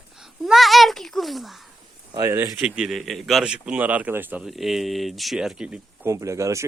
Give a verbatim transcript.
Bunlar erkek kuzular. Hayır erkek değil. Karışık bunlar arkadaşlar. Ee, dişi erkeklik komple karışık.